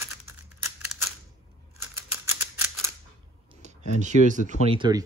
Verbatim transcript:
And here's the twenty thirty